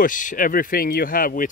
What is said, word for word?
push everything you have with